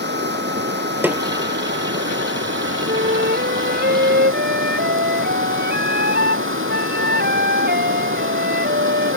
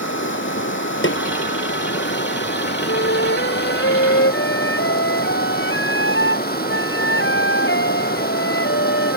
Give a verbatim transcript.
(no speech)